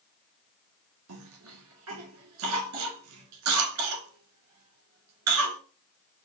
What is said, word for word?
(no speech)